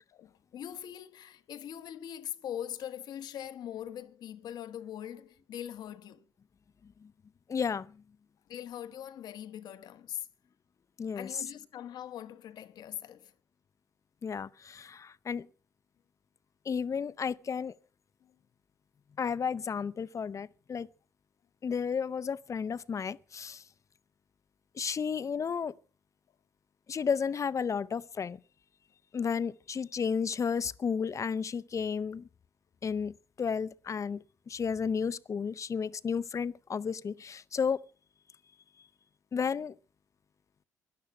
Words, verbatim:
You feel if you will be exposed or if you'll share more with people or the world, they'll hurt you. Yeah. They'll hurt you on very bigger terms. And you Yes. just somehow want to protect yourself. Yeah. And even I can I have an example for that. Like there was a friend of mine. She, you know, she doesn't have a lot of friends. When she changed her school and she came in twelfth and she has a new school, she makes new friend obviously. So when